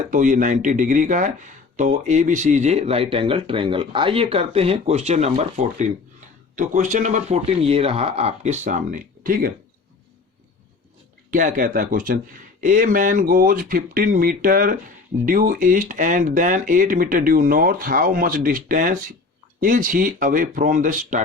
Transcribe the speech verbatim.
तो ये नब्बे डिग्री का है, तो A B C is a right angle triangle. आइए करते हैं क्वेश्चन नंबर फोर्टीन। तो क्वेश्चन नंबर फोर्टीन ये रहा आपके सामने, ठीक है। क्या कहता है question, a man goes fifteen metre due east and then eight metre due north, how much distance is he away from the start.